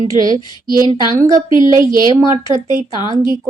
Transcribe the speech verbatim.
என்று என் தங்க பிள்ளை ஏமாற்றத்தை தாங்கிக்